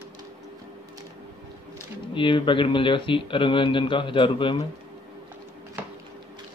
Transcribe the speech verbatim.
ये भी पैकेट मिल जाएगा सी रंग रंजन का हजार रुपये में।